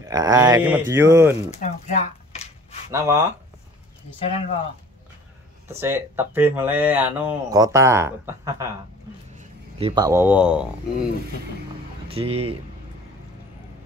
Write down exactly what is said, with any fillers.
ai cái mặt yun nào bó sẽ ăn vào ta sẽ tập phim mà lên à nó có ta đi bảo bò thì